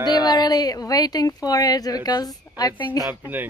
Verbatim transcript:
They were really waiting for it because it's, I it's think happening.